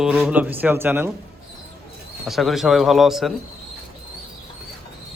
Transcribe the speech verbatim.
Ruhul official channel. আশা করি সবাই ভালো আছেন।